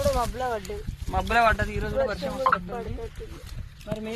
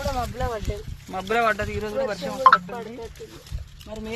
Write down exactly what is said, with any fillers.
మబ్బులో పడ్డది మబ్బులో పడ్డది ఈరోజు కూడా వర్షం వస్తుంది మరి